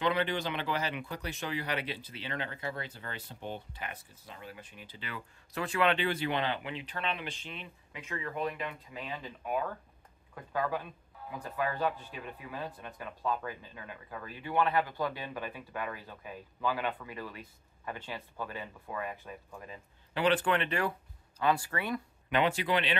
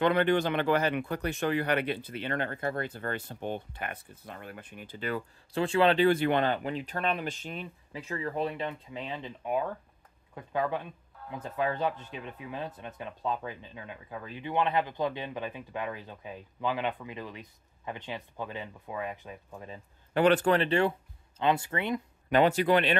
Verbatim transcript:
So what I'm going to do is I'm going to go ahead and quickly show you how to get into the internet recovery. It's a very simple task. It's not really much you need to do. So what you want to do is you want to, when you turn on the machine, make sure you're holding down Command and R. Click the power button. Once it fires up, just give it a few minutes, and it's going to plop right into internet recovery. You do want to have it plugged in, but I think the battery is okay. Long enough for me to at least have a chance to plug it in before I actually have to plug it in. And what it's going to do on screen, now once you go in internet